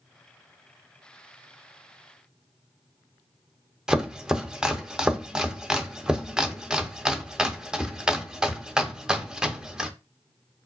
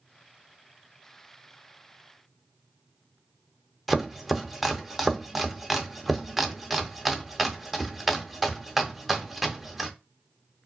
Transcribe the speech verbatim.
(no speech)